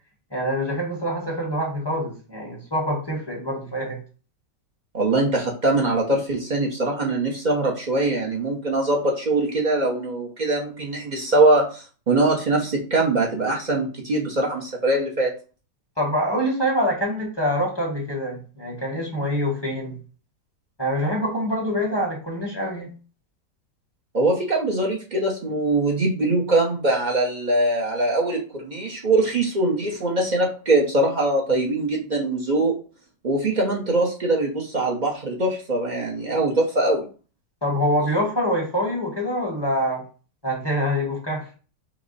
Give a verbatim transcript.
يعني انا مش بحب الصراحه اسافر لوحدي خالص، يعني الصحبه بتفرق برضه في اي حته. والله انت خدتها من على طرف لساني بصراحة. انا نفسي اهرب شوية، يعني ممكن اظبط شغل كده لو لو كده ممكن نحجز سوا ونقعد في نفس الكامب، هتبقى احسن كتير بصراحة من السفرية اللي فاتت. طب قول لي صحيح، على كام انت رحت قبل كده؟ يعني كان اسمه ايه وفين؟ يعني مش بحب اكون برضه بعيد عن الكورنيش قوي يعني. هو في كامب ظريف كده اسمه ديب بلو كامب على ال- على اول الكورنيش، ورخيص ونضيف، والناس هناك بصراحة طيبين جدا وذوق. وفي كمان تراس كده بيبص على البحر، تحفة بقى يعني، أوي تحفة أوي. طب هو بيوفر واي فاي وكده ولا هت- هيبقوا في كهف؟